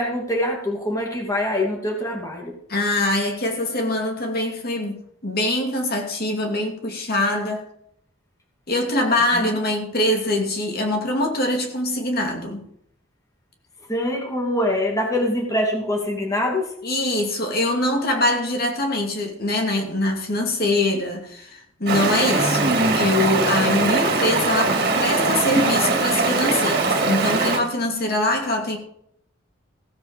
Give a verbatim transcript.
Perguntei a tu como é que vai aí no teu trabalho. Ah, e aqui essa semana também foi bem cansativa, bem puxada. Eu trabalho numa empresa de... é uma promotora de consignado. Sei como é, daqueles empréstimos consignados? Isso, eu não trabalho diretamente, né, na, na financeira, não é isso. Eu, a minha empresa, ela presta serviço para as financeiras. Então tem uma financeira lá que ela tem